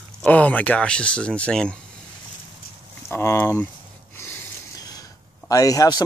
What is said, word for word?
Oh my gosh, this is insane. Um, I have some